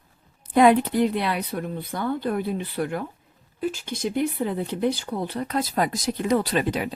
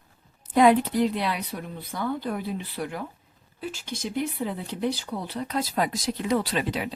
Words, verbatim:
Geldik bir diğer sorumuza. Dördüncü soru. Üç kişi bir sıradaki beş koltuğa kaç farklı şekilde oturabilirdi?